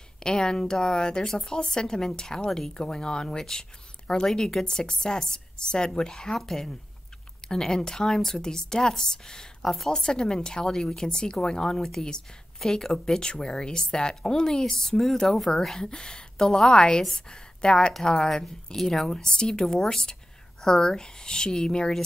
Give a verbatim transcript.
And uh, there's a false sentimentality going on, which Our Lady of Good Success said would happen in end times with these deaths. A false sentimentality we can see going on with these fake obituaries that only smooth over the lies that, uh, you know, Steve divorced her. She married a